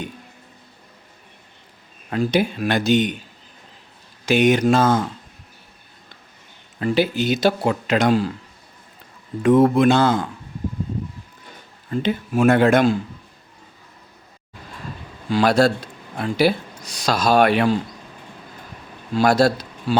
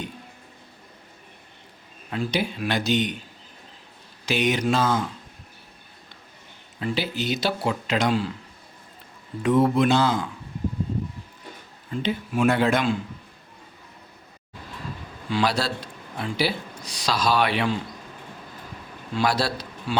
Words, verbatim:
అంటే నది, తైర్నా అంటే ఈత కొట్టడం, డూబునా అంటే మునగడం, మదద్ అంటే సహాయం, మదద్